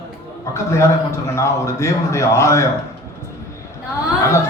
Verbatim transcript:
பக்கத்துல யாரை போட்டிருக்கேன்னா ஒரு தேவனுடைய ஆலயம்.